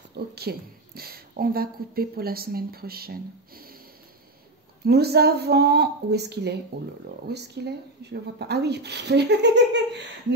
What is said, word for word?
Ok, on va couper pour la semaine prochaine. Nous avons... Où est-ce qu'il est? Oh là là, où est-ce qu'il est? Je ne le vois pas. Ah oui.